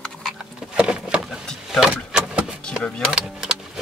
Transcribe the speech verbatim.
La petite table qui va bien.